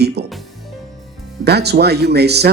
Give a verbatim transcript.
people. That's why you may sell